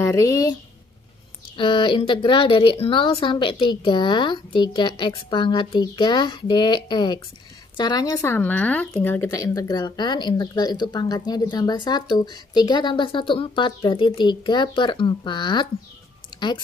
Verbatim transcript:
dari uh, integral dari nol sampai tiga, tiga x pangkat tiga dx. Caranya sama, tinggal kita integralkan. Integral itu pangkatnya ditambah satu. tiga tambah satu, empat, berarti tiga per empat.